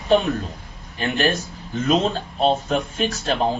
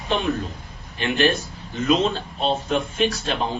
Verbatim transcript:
term loan. In this, loan of the fixed amount